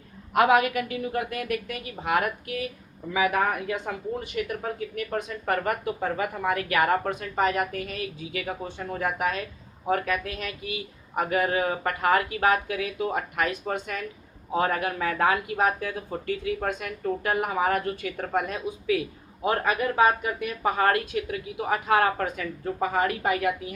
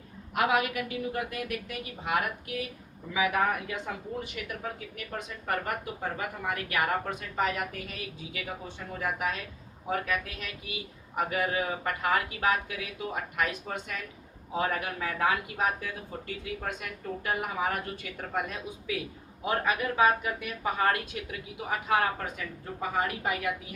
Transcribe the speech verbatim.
अब आगे कंटिन्यू करते हैं, देखते हैं कि भारत के मैदान या संपूर्ण क्षेत्र पर कितने परसेंट पर्वत, तो पर्वत हमारे ग्यारह परसेंट पाए जाते हैं। एक जीके का क्वेश्चन हो जाता है। और कहते हैं कि अगर पठार की बात करें तो अट्ठाईस परसेंट, और अगर मैदान की बात करें तो तैंतालीस परसेंट टोटल हमारा जो क्षेत्रफल है उस पे। और अगर बात करते हैं पहाड़ी क्षेत्र की तो अठारह परसेंट जो पहाड़ी पाई जाती हैं